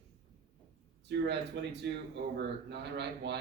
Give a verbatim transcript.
two rad twenty-two over nine right, Y.